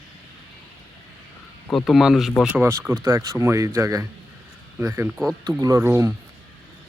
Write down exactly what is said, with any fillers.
কত মানুষ বসবাস করতো এক সময় এই জায়গায়। দেখেন কতগুলো রুম।